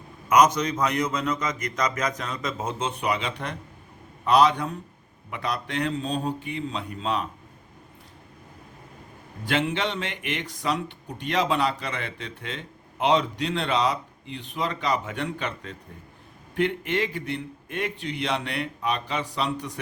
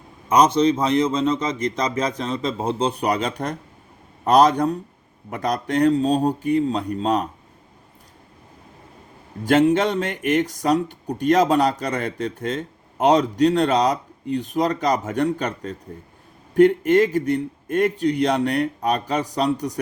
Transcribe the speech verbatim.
आप सभी भाइयों बहनों का गीताभ्यास चैनल पर बहुत बहुत स्वागत है। आज हम बताते हैं मोह की महिमा। जंगल में एक संत कुटिया बनाकर रहते थे और दिन रात ईश्वर का भजन करते थे। फिर एक दिन एक चूहिया ने आकर संत से